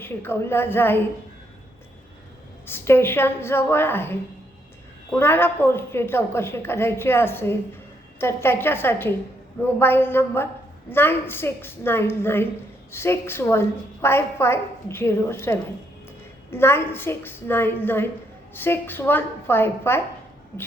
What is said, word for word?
शिकवलं जाईल. स्टेशन जवळ आहे. कुणाला कोर्सची चौकशी करायची असेल तर त्याच्यासाठी mobile number nine six nine nine six one five five zero सेवन nine six nine nine six one five five